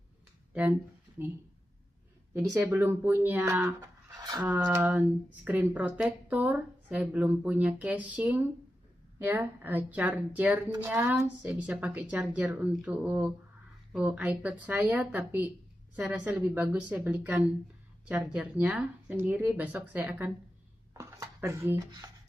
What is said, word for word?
Dan nih, jadi saya belum punya uh, screen protector, saya belum punya casing, ya, uh, chargernya saya bisa pakai charger untuk uh, iPad saya, tapi saya rasa lebih bagus saya belikan chargernya sendiri. Besok saya akan pergi